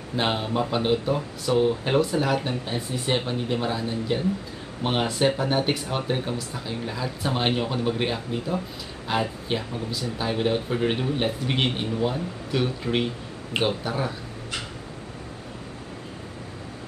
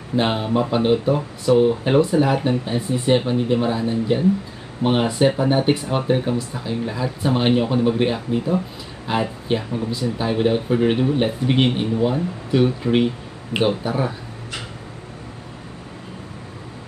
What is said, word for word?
na mapanood to. So, hello sa lahat ng fans ni Stephanie Demaranan dyan. Mga Stefanatics out there, kamusta kayong lahat? Samahan nyo ako na mag-react dito. At yeah, mag-umpisa tayo without further ado. Let's begin in one, two, three, go. Tara!